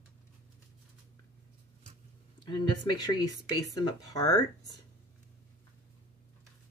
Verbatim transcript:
And just make sure you space them apart.